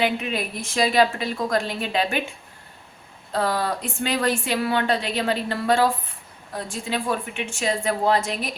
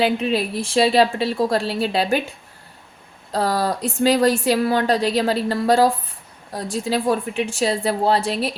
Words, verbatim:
entry रहेगी, share capital को कर लेंगे डेबिट, इसमें वही सेम अमाउंट आ जाएगी हमारी, नंबर ऑफ जितने फॉरफिटेड शेयर्स हैं वो आ जाएंगे,